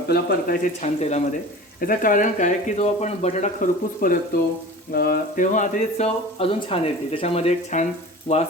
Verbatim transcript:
आपल्याला परतायचे छान तेलामध्ये। याचं कारण काय की जो आपण बटाटा खरपूस परततो तेव्हा त्याची चव अजून छान येते, त्याच्यामध्ये एक छान वास